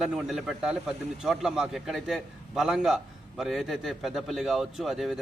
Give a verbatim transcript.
నిలబెట్టాలి. పద్దెనిమిది చోట్ల మాకు ఎక్కడైతే బలంగా మరి ఏదైతే పెద్దపల్లి కావచ్చు, అదేవిధంగా